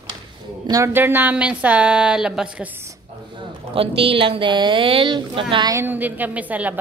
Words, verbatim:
Norder namin sa labas kasi konti lang dahil kakain din kami sa labas.